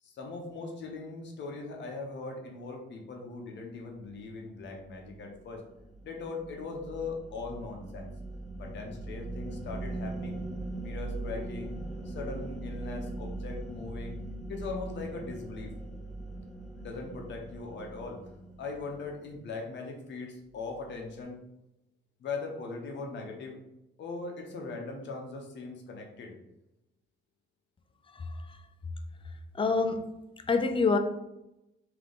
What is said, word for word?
Some of most chilling stories I have heard involve people who didn't even believe in black magic at first. They thought it was uh, all nonsense. But then strange things started happening. Mirrors cracking, sudden illness, object moving. It's almost like a disbelief doesn't protect you at all. I wondered if black magic feeds off attention, whether positive or negative, or it's a random chance just seems connected. Um, I think you are.